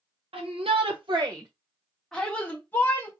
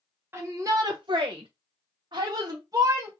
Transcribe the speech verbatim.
I'm not afraid. I was born